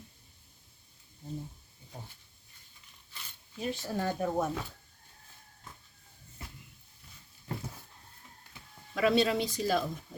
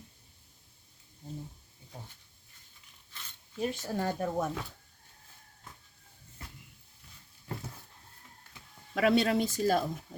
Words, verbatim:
Ano, ito. Here's another one. Marami-rami sila, oh.